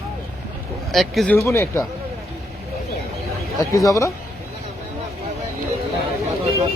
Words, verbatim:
এক কেজি হইব না একটা? এক কেজি হবে না?